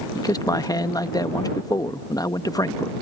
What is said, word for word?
kissed my hand like that once before when I went to Frankfurt.